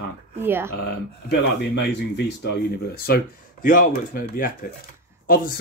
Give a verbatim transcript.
Yeah. Um, a bit like the amazing V-Star universe. So the artwork's going to be epic. Obviously,